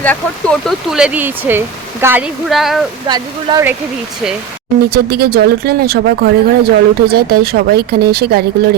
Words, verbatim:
দেখো টোটো তুলে দিয়েছে, গাড়ি ঘোড়া গাড়িগুলাও রেখে দিয়েছে। নিচের দিকে জল উঠলে না সবার ঘরে ঘরে জল উঠে যায়, তাই সবাই এখানে এসে গাড়িগুলো